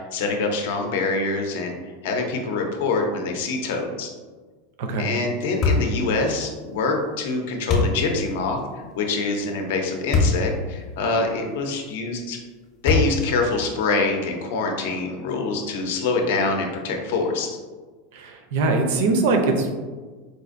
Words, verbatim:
setting up strong barriers, and having people report when they see toads. Okay. And then in the U S, work to control the gypsy moth, which is an invasive insect. Uh, it was used, they used careful spraying and quarantine rules to slow it down and protect forests. Yeah, it seems like it's